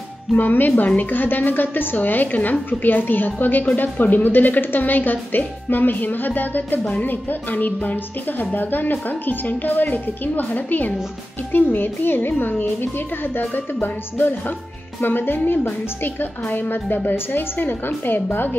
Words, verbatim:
මම මේ බන් එක හදාන්න ගත්ත සෝයා එක නම් රුපියල් තිහක් වගේ ගොඩක් පොඩි මුදලකට තමයි ගත්තේ. මම එහෙම හදාගත්ත බන් එක අනිත් බන්ස් ටික හදාගන්නකම් කිචන් ටවල් එකකින් වහලා තියෙනවා. ඉතින් මේ තියෙන්නේ මම ඒ විදිහට හදාගත්ත බන්ස් දොළහක්. මම දැන් මේ බන්ස් ටික ආයෙමත් ඩබල් සයිස් වෙනකම් පැය භාගයක්